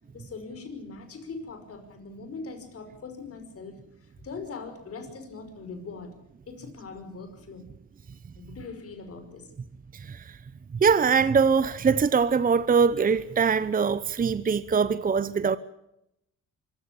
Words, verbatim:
The solution magically popped up, and the moment I stopped forcing myself, turns out rest is not a reward, it's a part of workflow. What do you feel about this? Yeah, and uh, let's uh, talk about uh, guilt and uh, free break uh, because without